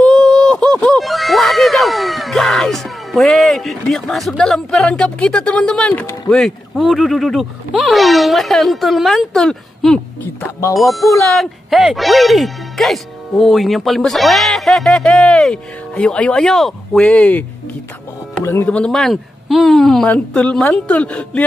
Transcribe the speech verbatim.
Wadidaw, guys. Weh, dia masuk dalam perangkap kita, teman-teman. Weh, wuduh, duh, duh, duh. Hmm, mantul, mantul. Hmm, kita bawa pulang. Hei, wih, guys. Oh, ini yang paling besar. Weh, ayo, ayo, ayo. Weh, kita bawa pulang nih, teman-teman. Hmm, mantul, mantul. Lihat.